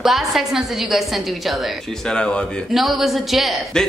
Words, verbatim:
Last text message you guys sent to each other. She said I love you. No, it was a GIF. They